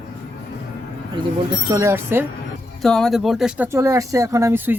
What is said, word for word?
এই যে ভোল্টেজ চলে আসছে। তো আমাদের ভোল্টেজটা চলে আসছে, এখন আমি সুইচ